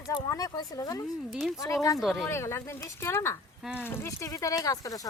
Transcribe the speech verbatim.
যা অনেক হয়েছিল জানো, দিন চরম ধরে মরে গেল। একদিন বৃষ্টি হলো না, বৃষ্টির ভিতরে গাছ কাটা